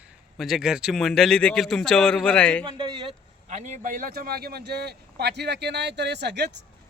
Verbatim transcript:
म्हणजे घरची मंडळी देखील तुमच्या बरोबर आहे. मंडळी आहेत आणि बैलाच्या मागे म्हणजे पाठीराखे नाही तर हे सगळेच